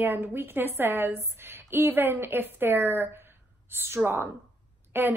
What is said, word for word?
and weaknesses, even if they're strong. And